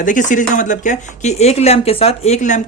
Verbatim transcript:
देखिए सीरीज का मतलब क्या है कि एक लैंप के साथ एक लैंप